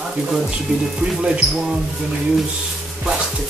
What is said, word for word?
You're going to be the privileged one going to use plastic.